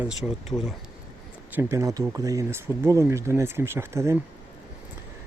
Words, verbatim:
першого туру чемпіонату України з футболу між Донецьким Шахтарем